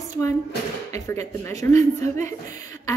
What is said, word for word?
one. I forget the measurements of it.